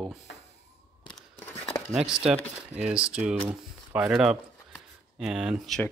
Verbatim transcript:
Next step is to fire it up and check